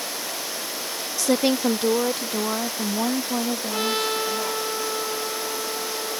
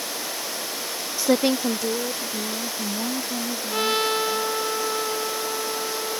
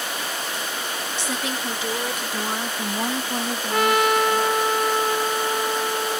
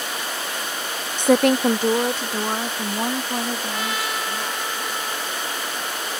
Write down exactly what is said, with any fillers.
Slipping from door to door, from one corner door to the other.